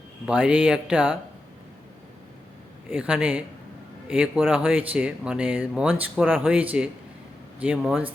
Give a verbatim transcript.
বাইরেই একটা এখানে এ করা হয়েছে, মানে মঞ্চ করা হয়েছে, যে মঞ্চ